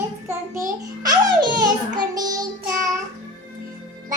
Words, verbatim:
వేసుకోండి, అలాగే వేసుకోండి.